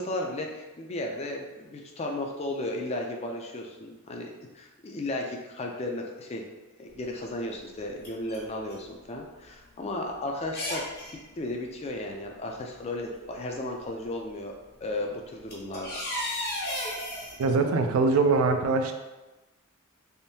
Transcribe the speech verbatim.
Kavga bile bir yerde bir tutar nokta oluyor. İlla ki barışıyorsun. Hani illa ki kalplerini şey geri kazanıyorsun işte gönüllerini alıyorsun falan. Ama arkadaşlar bitti mi de bitiyor yani. Arkadaşlar öyle her zaman kalıcı olmuyor e, bu tür durumlarda. Ya zaten kalıcı olan arkadaş